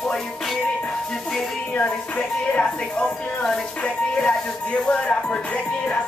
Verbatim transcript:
Boy, you get it, you did the unexpected. I say, okay, unexpected. I just did what I projected. I